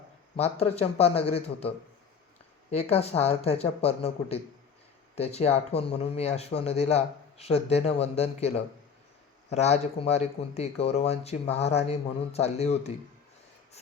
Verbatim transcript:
मात्र चंपानगरीत होतं, एका सारथ्याच्या पर्णकुटीत. त्याची आठवण म्हणून मी अश्वनदीला श्रद्धेनं वंदन केलं. राजकुमारी कुंती कौरवांची महाराणी म्हणून चालली होती.